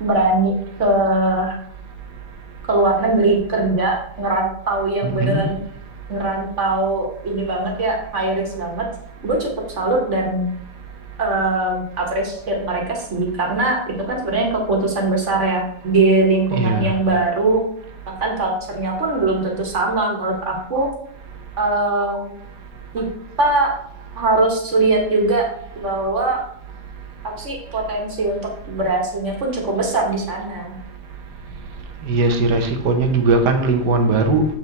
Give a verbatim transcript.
berani ke ke luar negeri kerja, ngerantau yang beneran ngerantau ini banget ya, high risk banget, gue cukup salut dan uh, appreciate mereka sih, karena itu kan sebenarnya keputusan besar ya di lingkungan yeah. yang baru, bahkan culture-nya pun belum tentu sama. Menurut aku uh, kita harus lihat juga bahwa apa sih potensi untuk berhasilnya pun cukup besar di sana. Iya sih, resikonya juga kan lingkungan baru.